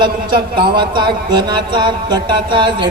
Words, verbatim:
तुमच्या गावाचा, गणाचा, गटाचा